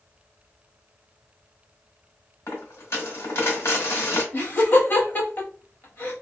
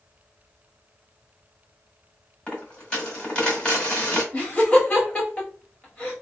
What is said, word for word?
(no speech)